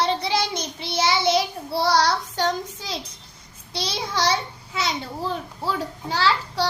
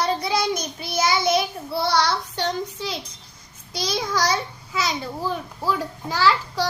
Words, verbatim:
Her granny Priya let go of some sweets. Still her hand would, would not come.